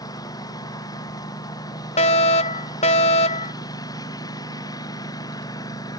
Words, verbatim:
(no speech)